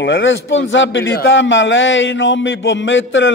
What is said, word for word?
La responsabilità, ma lei non mi può mettere